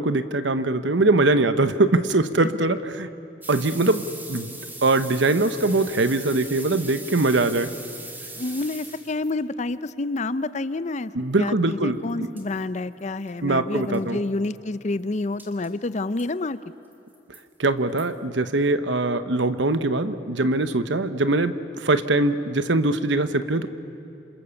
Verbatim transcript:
को देखता है काम करते हुए, मुझे मज़ा नहीं आता था। मैं सोचता था थोड़ा अजीब मतलब अ, डिज़ाइन ना उसका बहुत हैवी सा दिखे मतलब देख के मज़ा आ जाए। मतलब ऐसा क्या है मुझे बताइए तो सही, नाम बताइए ना ऐसी क्या बिल्कुल, चीज़ है, बिल्कुल। कौन-सी ब्रांड है, क्या है? मैं मैं भी आपको अगर बताता मुझे हूँ। यूनिक चीज़ खरीदनी हो तो मैं भी तो जाऊँगी ना मार्केट। क्या हुआ था जैसे अ, लॉकडाउन के बाद जब मैंने सोचा जब मैंने फर्स्ट टाइम जैसे हम दूसरी जगह शिफ्ट हुए तो